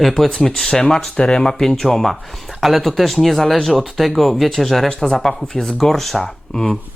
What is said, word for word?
powiedzmy trzema, czterema, pięcioma. Ale to też nie zależy od tego, wiecie, że reszta zapachów jest gorsza.